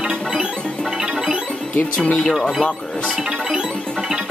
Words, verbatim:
Give to me your lockers.